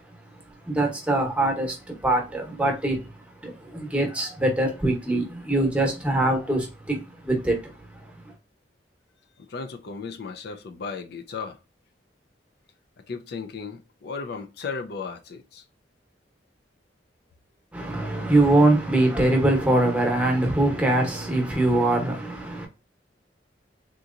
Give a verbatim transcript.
That's the hardest part, but it gets better quickly. You just have to stick with it. I'm trying to convince myself to buy a guitar. I keep thinking, what if I'm terrible at it? You won't be terrible forever, and who cares if you are?